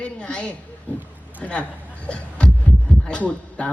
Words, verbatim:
เล่นไงนั่นน่ะให้พูดตาม